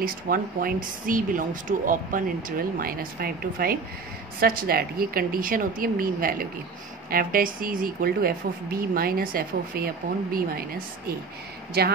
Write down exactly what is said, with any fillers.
least one point C belongs to open interval minus five to five such that ये condition होती है mean value की. F dash C is equal to f of B minus f of A upon B minus A. जहाँ